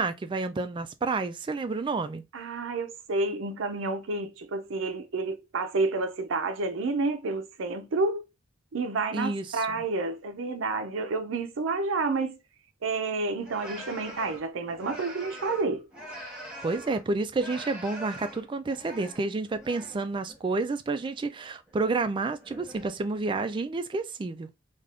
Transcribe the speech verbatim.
Ah, que vai andando nas praias? Você lembra o nome? Ah, eu sei, um caminhão que, tipo assim, ele, ele passeia pela cidade ali, né? Pelo centro e vai nas Isso. praias. É verdade, eu, eu vi isso lá já, mas é, então a gente também tá aí, já tem mais uma coisa pra gente fazer. Pois é, por isso que a gente é bom marcar tudo com antecedência, que aí a gente vai pensando nas coisas pra gente programar, tipo assim, pra ser uma viagem inesquecível.